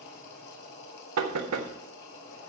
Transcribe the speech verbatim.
(no speech)